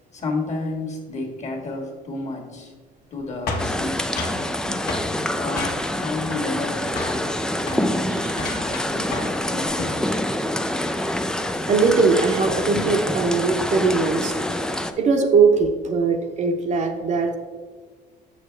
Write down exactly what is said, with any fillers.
Sometimes they cater too much to the comfort or convenience A little, I have attempted uh, vegetarian once. It was okay, but it lacked that